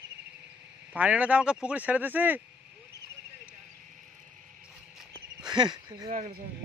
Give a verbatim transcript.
পানিটা তো আমাকে পুকুরে ছেড়ে দিছি।